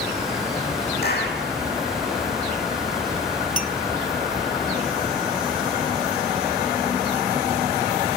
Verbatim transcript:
(no speech)